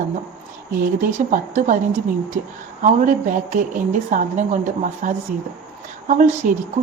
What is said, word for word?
തന്നു. ഏകദേശം പത്ത് പതിനഞ്ച് മിനിറ്റ് അവളുടെ ബാക്ക് എൻ്റെ സാധനം കൊണ്ട് മസാജ് ചെയ്തു. അവൾ ശരിക്കും